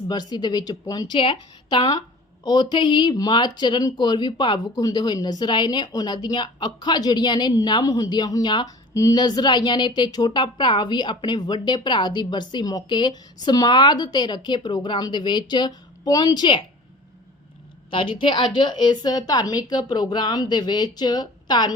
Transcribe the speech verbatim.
ਬਰਸੀ ਦੇ ਵਿੱਚ ਪਹੁੰਚਿਆ ਤਾਂ ਉੱਥੇ ਹੀ ਮਾਂ ਚਰਨ ਕੌਰ ਵੀ ਭਾਵੁਕ ਹੁੰਦੇ ਹੋਏ ਨਜ਼ਰ ਆਏ ਨੇ। ਉਹਨਾਂ ਦੀਆਂ ਅੱਖਾਂ ਜਿਹੜੀਆਂ ਨੇ ਨਮ ਹੁੰਦੀਆਂ ਹੋਈਆਂ ਨਜ਼ਰ ਆਈਆਂ ਨੇ ਤੇ ਛੋਟਾ ਭਰਾ ਵੀ ਆਪਣੇ ਵੱਡੇ ਭਰਾ ਦੀ ਬਰਸੀ ਮੌਕੇ ਸਮਾਧ ਤੇ ਰੱਖੇ ਪ੍ਰੋਗਰਾਮ ਦੇ ਵਿੱਚ ਪਹੁੰਚਿਆ। ਤਾਂ ਜਿੱਥੇ ਅੱਜ ਇਸ ਧਾਰਮਿਕ ਪ੍ਰੋਗਰਾਮ ਦੇ ਵਿੱਚ ਧਾਰਮਿਕ